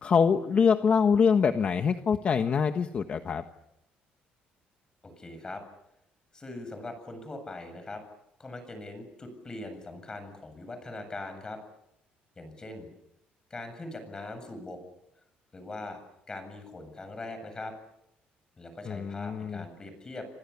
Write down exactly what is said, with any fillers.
เขาเลือกเล่าเรื่องแบบไหนให้เข้าใจง่ายที่สุดอะครับโอเคครับสื่อสำหรับคนทั่วไปนะครับก็มักจะเน้นจุดเปลี่ยนสำคัญของวิวัฒนาการครับอย่างเช่นการขึ้นจากน้ำสู่บกหรือว่าการมีขนครั้งแรกนะครับแล้วก็อืใช้ภาพในการเปมรียบเทียบ